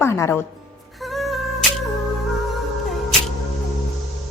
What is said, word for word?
पाहणार आहोत.